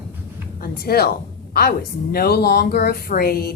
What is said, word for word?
until I was no longer afraid.